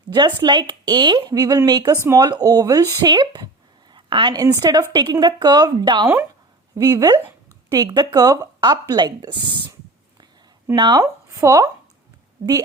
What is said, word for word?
Just like A, we will make a small oval shape, and instead of taking the curve down, we will take the curve up like this. Now for the